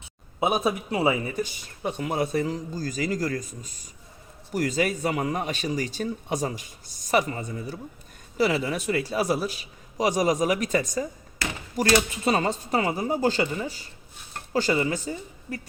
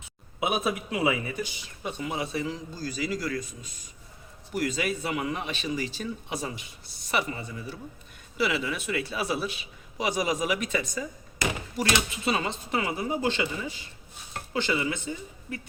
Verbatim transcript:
Balata bitme olayı nedir? Bakın balatanın bu yüzeyini görüyorsunuz. Bu yüzey zamanla aşındığı için azalır. Sarf malzemedir bu. Döne döne sürekli azalır. Bu azal azala biterse buraya tutunamaz. Tutunamadığında boşa döner. Boşa dönmesi bitti.